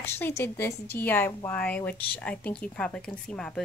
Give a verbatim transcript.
actually did this D I Y, which I think you probably can see my boots.